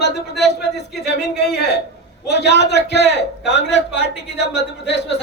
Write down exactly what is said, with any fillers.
मध्य प्रदेश में जिसकी जमीन गई है वो याद रखे, कांग्रेस पार्टी की जब मध्य प्रदेश में